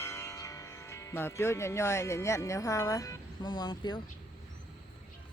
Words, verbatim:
mà phiếu nhỏ nhoi nhẹ nhẹ nhiều hoa quá mong mong phiếu